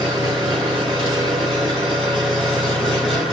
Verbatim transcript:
(no speech)